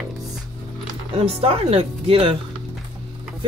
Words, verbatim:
And I'm starting to get a